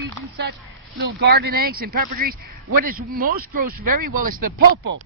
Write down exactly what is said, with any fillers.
and such, little garden eggs and pepper trees. What is most grows very well is the popo.